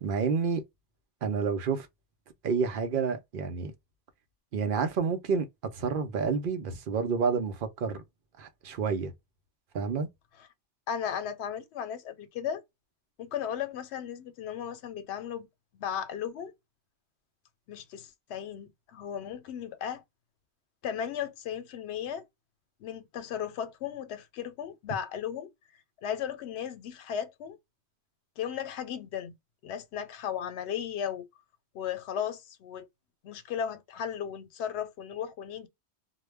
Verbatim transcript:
مع اني انا لو شفت اي حاجة يعني، يعني عارفة ممكن اتصرف بقلبي، بس برضو بعد ما افكر شوية. فاهمة؟ انا انا اتعاملت مع ناس قبل كده، ممكن اقولك مثلا نسبة ان هم مثلا بيتعاملوا بعقلهم مش تسعين، هو ممكن يبقى تمانية وتسعين في المية من تصرفاتهم وتفكيرهم بعقلهم. انا عايزه اقولك الناس دي في حياتهم تلاقيهم ناجحه جدا، ناس ناجحه وعمليه و... وخلاص، ومشكله وهتتحل ونتصرف ونروح ونيجي.